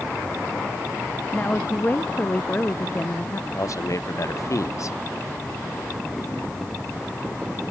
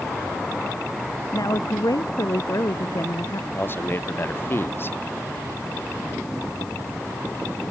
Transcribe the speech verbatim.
Now, if you wait till it's early to send them, you can also wait for better fees.